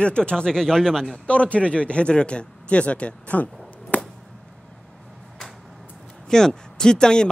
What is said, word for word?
뒤에서 쫓아가서 이렇게 열려면 떨어뜨려줘야 돼. 헤드를 이렇게 뒤에서 이렇게 턴. 그러니까 뒷땅이